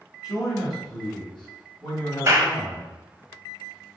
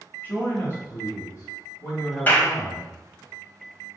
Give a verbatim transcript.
Join us, please, when you have time.